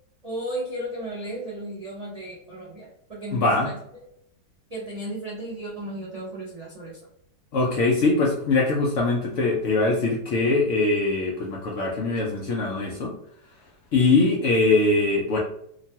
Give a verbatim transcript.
Hoy quiero que me hables de los idiomas de Colombia, porque me Va. dijiste que tenían diferentes idiomas y yo tengo curiosidad sobre eso. Ok, sí, pues mira que justamente te, te iba a decir que, eh, pues me acordaba que me habías mencionado eso. Y eh, bueno.